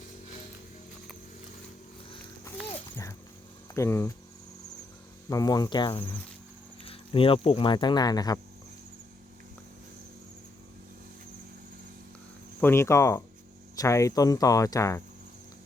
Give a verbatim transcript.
นะครับเป็นมะม่วงแก้วนะอันนี้เราปลูกมาตั้งนานนะครับพวกนี้ก็ใช้ต้นตอจาก